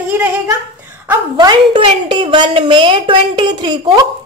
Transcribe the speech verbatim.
ही रहेगा। अब एक सौ इक्कीस में तेईस को